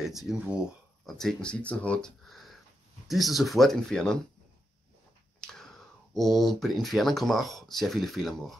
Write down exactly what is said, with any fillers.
jetzt irgendwo einen Zecken sitzen hat, diese sofort entfernen. Und bei den Entfernen kann man auch sehr viele Fehler machen.